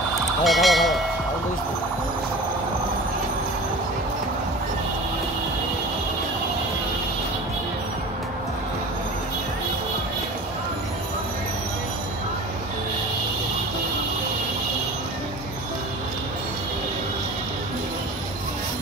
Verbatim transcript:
가자 가자 가자. 안 되겠어.